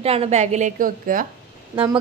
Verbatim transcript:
ാണ് ബാഗിലേക്ക് വെക്കുക. നമുക്ക്